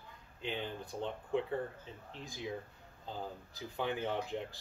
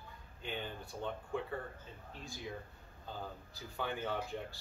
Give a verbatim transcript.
and it's a lot quicker and easier um, to find the objects